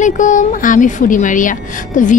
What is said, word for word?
আসসালামু আলাইকুম, আমি ফুডি মারিয়া। তো